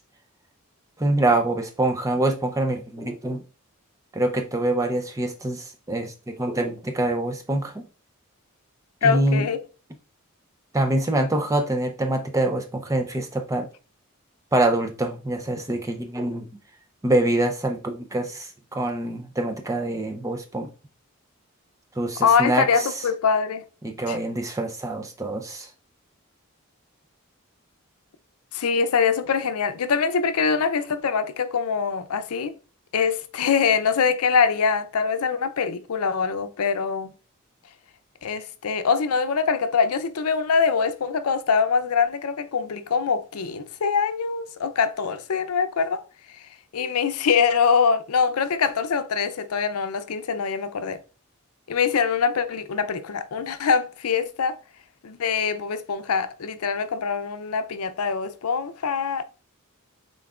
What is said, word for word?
Pues mira, Bob Esponja, Bob Esponja era mi favorito. Creo que tuve varias fiestas este, con temática de Bob Esponja. Ok. Y también se me ha antojado tener temática de Bob Esponja en fiesta para, para adulto. Ya sabes, de que lleguen bebidas alcohólicas con temática de Bob Esponja. Tus Ay, estaría snacks súper padre. y que vayan disfrazados todos. Sí, estaría súper genial. Yo también siempre he querido una fiesta temática como así. Este, no sé de qué la haría, tal vez alguna película o algo, pero este, o si no de alguna caricatura. Yo sí tuve una de Bob Esponja cuando estaba más grande, creo que cumplí como quince años o catorce, no me acuerdo. Y me hicieron, no, creo que catorce o trece, todavía no, los quince no, ya me acordé. Y me hicieron una peli- una película, una fiesta de Bob Esponja. Literal me compraron una piñata de Bob Esponja